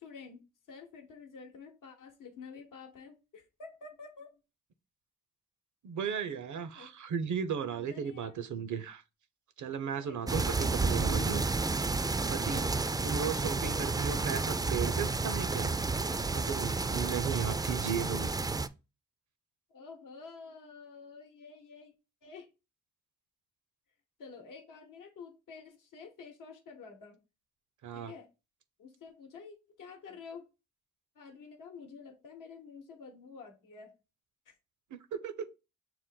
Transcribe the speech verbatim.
Student sir फिर तो result में पास लिखना भी पाप है। भैया यार नींद और आ गई तेरी बातें सुन के। चल मैं सुनाता हूँ पति पत्नी वाला जोक। पति रोज शॉपिंग करते हैं पैसा पेड़ से उठता है क्या? तो नहीं आपकी जेब में। ओहो ये ये ये चलो एक आदमी ना टूथपेस्ट से फेस वॉश कर रहा था, ठीक हाँ है। उससे पूछा ये क्या कर रहे हो? आदमी ने कहा मुझे लगता है मेरे मुंह से बदबू आती है।